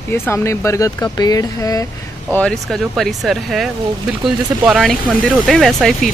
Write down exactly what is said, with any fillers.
ये सामने बरगद का पेड़ है और इसका जो परिसर है वो बिल्कुल जैसे पौराणिक मंदिर होते हैं वैसा ही फील